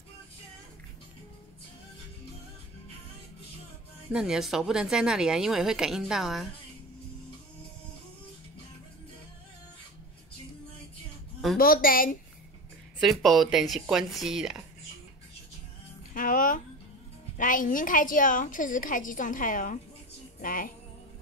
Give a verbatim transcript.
那你的手不能在那里啊，因为也会感应到啊。嗯，没电。所以没电是关机的。好哦，来，已经开机哦，确实开机状态哦。来。